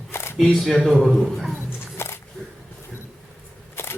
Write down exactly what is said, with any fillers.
і Святого Духа.